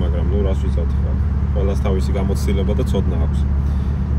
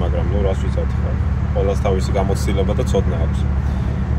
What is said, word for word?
მაგრამ ნუ რას ვიცავთ ხარ ყველას თავისი გამოცდილება და ცოდნა აქვს